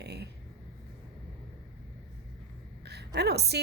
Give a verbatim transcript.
Okay. I don't see